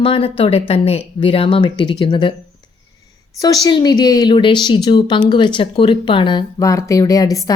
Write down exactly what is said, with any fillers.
മാനത്തോടെ തന്നെ വിരാമമിട്ടിരിക്കുന്നത്. സോഷ്യൽ മീഡിയയിലൂടെ ഷിജു പങ്കുവച്ച കുറിപ്പാണ് വാർത്തയുടെ അടിസ്ഥാനം.